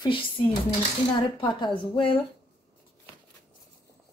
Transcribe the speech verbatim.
fish seasoning in the pot as well.